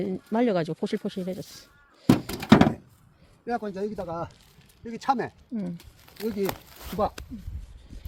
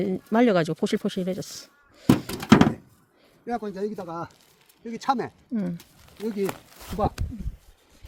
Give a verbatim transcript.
말려가지고 포실포실해졌어. 그래갖고 이제 여기다가 여기 참외, 응. 여기 수박,